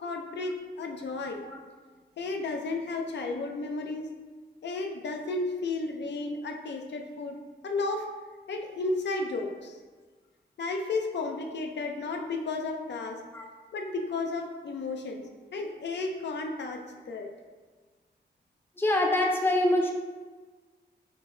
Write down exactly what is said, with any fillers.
heartbreak, a joy. A doesn't have childhood memories. A doesn't feel rain, a tasted food, a laugh at inside jokes. Life is complicated not because of tasks, but because of emotions, and A can't touch that. Yeah, that's very much